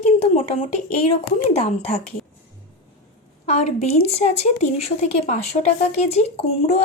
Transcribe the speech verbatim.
কিন্তু মোটামুটি এই রকমই দাম থাকে। আর বিনস আছে তিনশো থেকে পাঁচশো টাকা কেজি, কুমড়ো